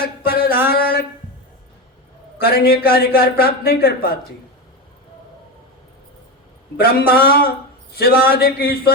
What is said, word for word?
पर धारण करने का अधिकार प्राप्त नहीं कर पाती। ब्रह्मा शिवादिक ईश्वर